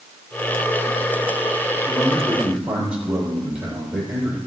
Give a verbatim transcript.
Well, after the farms grow in the town, they enter